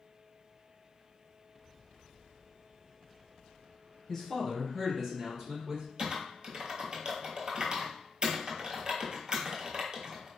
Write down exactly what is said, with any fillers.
His father heard this announcement with